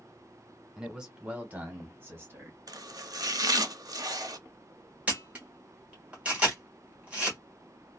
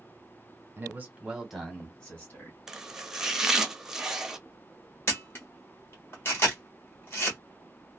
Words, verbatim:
And it was well done, sister.